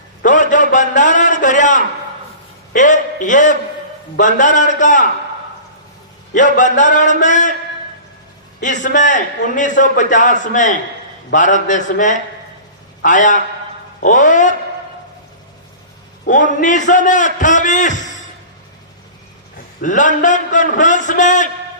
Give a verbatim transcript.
तो जो बंधारण करया ये ये बंधारण का ये बंधारण में इसमें उन्नीस सौ पचास में भारत देश में आया और उन्नीस सौ अट्ठाईस लंदन कॉन्फ्रेंस में